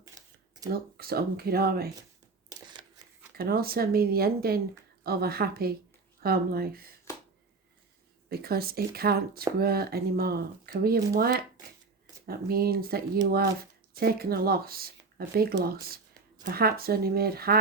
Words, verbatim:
looks hunky-dory. Can also mean the ending of a happy home life because it can't grow anymore. Korean work, that means that you have taken a loss, a big loss, perhaps only made half